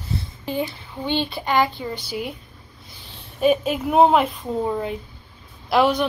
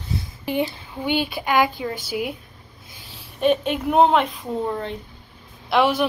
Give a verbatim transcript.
Weak accuracy. I ignore my floor. I, I was on